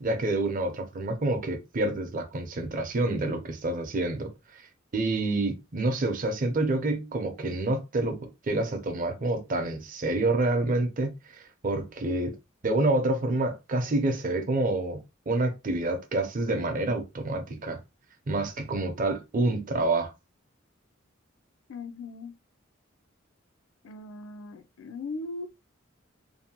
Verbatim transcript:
ya que de una u otra forma como que pierdes la concentración de lo que estás haciendo. Y no sé, o sea, siento yo que como que no te lo llegas a tomar como tan en serio realmente, porque de una u otra forma casi que se ve como una actividad que haces de manera automática, más que como tal un trabajo. Ujú. Mm, mm,